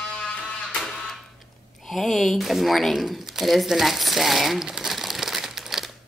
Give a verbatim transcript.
Hey, good morning. It is the next day.